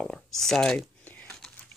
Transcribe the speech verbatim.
So